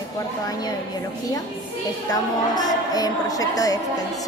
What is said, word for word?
Cuarto año de biología, estamos en proyecto de extensión.